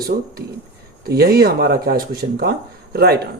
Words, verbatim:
सौ तीन। तो यही हमारा क्या इस क्वेश्चन का राइट आंसर।